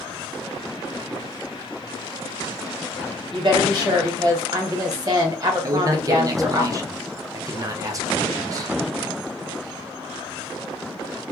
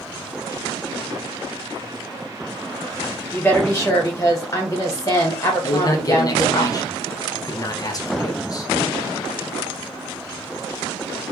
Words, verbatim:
You better be sure, because I'm going to send Abercrombie down to your house. I did not ask for this.